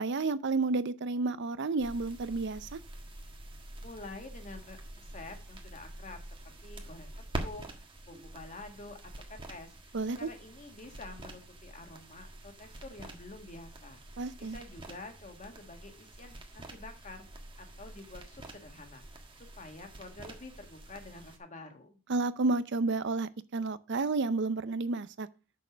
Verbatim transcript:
supaya yang paling mudah diterima orang yang belum terbiasa? Mulai dengan re- resep yang sudah akrab seperti goreng tepung, bumbu balado, atau pepes. Boleh tuh, Cara ini bisa menutupi aroma atau tekstur yang belum biasa. pasti. Bisa juga coba sebagai isian nasi bakar atau dibuat sup sederhana supaya keluarga lebih terbuka dengan rasa baru. Kalau aku mau coba olah ikan lokal yang belum pernah dimasak,